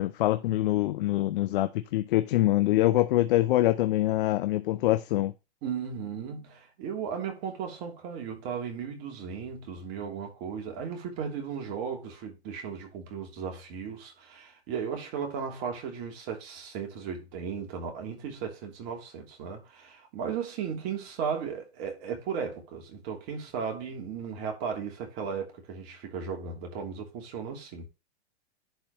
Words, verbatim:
fala comigo no, no, no Zap que, que eu te mando. E eu vou aproveitar e vou olhar também a, a minha pontuação. Uhum. Eu, a minha pontuação caiu, tava em mil e duzentos, mil alguma coisa. Aí eu fui perdendo uns jogos, fui deixando de cumprir uns desafios. E aí eu acho que ela tá na faixa de uns setecentos e oitenta, no- entre setecentos e novecentos, né? Mas assim, quem sabe, é, é é por épocas. Então, quem sabe não reapareça aquela época que a gente fica jogando, né? Pelo menos eu funciono assim.